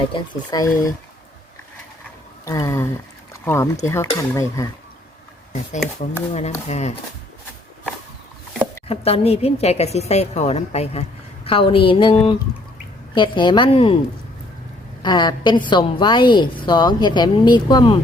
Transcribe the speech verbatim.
จังสิใส่อ่าหอมที่เขาคั่นไว้ค่ะใส่ผงนัวน้ำค่ะขั้นตอนนี้พิมพ์ใจกับสิใส่ข้าวน้ำไปค่ะข้าวนี่หนึ่งเห็ดให้มันอ่าเป็นสมไว้สองเห็ดให้มันมีความ